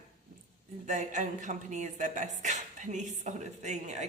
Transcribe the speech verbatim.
they own company is their best company sort of thing.